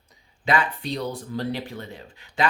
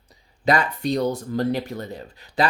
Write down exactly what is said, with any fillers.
That feels manipulative. That